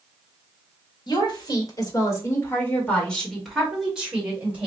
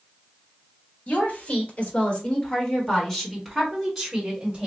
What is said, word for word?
Your feet, as well as any part of your body, should be properly treated and taken